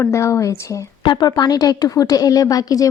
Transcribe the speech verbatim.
দেওয়া হয়েছে। তারপর পানিটা একটু ফুটে এলে বাকি যে